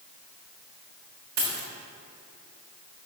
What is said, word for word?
(no speech)